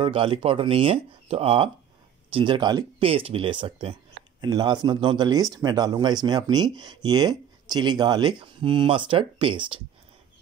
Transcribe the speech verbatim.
और garlic powder नहीं है तो आप जिंजर गार्लिक पेस्ट भी ले सकते हैं। And last but not the least मैं डालूँगा इसमें अपनी ये चिली गार्लिक मस्टर्ड पेस्ट।